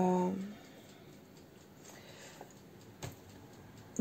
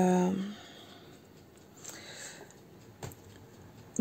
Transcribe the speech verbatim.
Um,